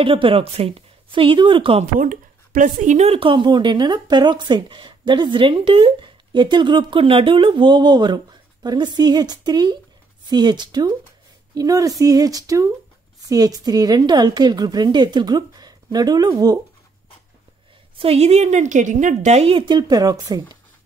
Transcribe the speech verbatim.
Hydroperoxide. So இது ஒரு compound plus இன்னொரு காம்பவுண்ட் என்னன்னா பெராக்சைடு. தட் இஸ் ரெண்டு எத்தில் குரூப்புக்கு நடுவில் ஓஓ வரும் பாருங்க. சிஹெச் த்ரீ சிஹெச் டூ இன்னொரு சிஹெச் டூ சிஹெச் த்ரீ ரெண்டு அல்கைல் குரூப் ரெண்டு எத்தில் குரூப் நடுவில் ஓ. ஸோ இது என்னன்னு கேட்டிங்கன்னா டை எத்தில் பெராக்சைடு.